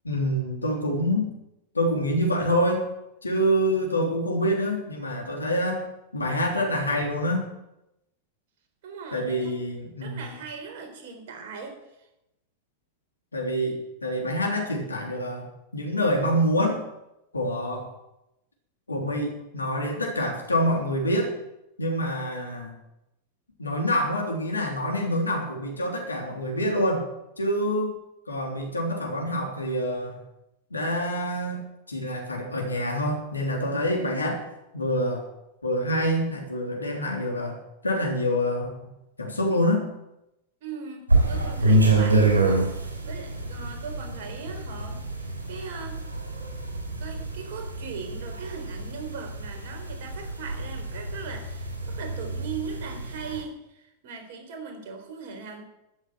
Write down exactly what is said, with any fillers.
Ừm, tôi cũng tôi cũng nghĩ như vậy thôi, chứ tôi cũng không biết nữa, nhưng mà tôi thấy á, bài hát rất là hay luôn á. Đúng Tại rồi, bài hát vì rất là ừm, hay, rất là truyền tải. tại vì tại vì bài hát đã truyền tải được ờ, những lời mong muốn của của mình nói đến tất cả cho mọi người biết. Nhưng mà nỗi lòng á, tôi nghĩ là nói lên nỗi lòng của mình cho tất cả mọi người biết luôn, chứ còn mình trong tác phẩm văn học thì ờ, đã chỉ là phải ở nhà thôi, nên là tôi thấy bài hát vừa vừa hay lại vừa đem lại được ờ, rất là nhiều ờ, cảm xúc luôn á. Ừ, tôi còn thấy như vậy. Ờ, với lại, ờ, tôi còn thấy á, họ cái, ờ, cái cái cốt truyện rồi cái hình ảnh nhân vật là nó người ta phát họa ra một cách rất là rất là tự nhiên, rất là hay, mà khiến cho mình kiểu không thể làm